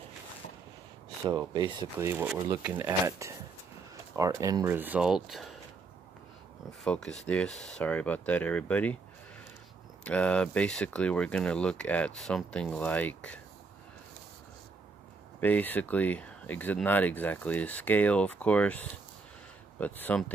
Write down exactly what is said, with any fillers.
So basically what we're looking at, our end result. I'll focus this, sorry about that everybody. Uh, basically we're going to look at something like, basically, ex not exactly a scale of course, but something